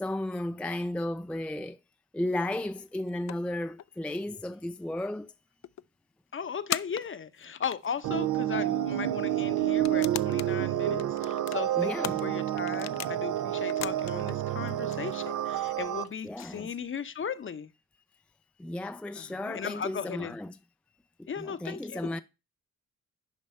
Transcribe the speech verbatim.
some kind of uh, life in another place of this world. Oh, okay, yeah. Oh, also, because I might want to end here. We're at twenty-nine minutes. So thank you Yeah, for your time. I do appreciate talking on this conversation, and we'll be seeing yes, you here shortly. yeah, for Uh, sure. and I'm, Thank I'll you go so ahead and, much. yeah, no, Thank thank you so you. much.